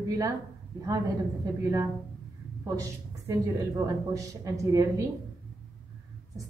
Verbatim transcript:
fibula. Behind the head of the fibula, push, extend your elbow and push anteriorly. Just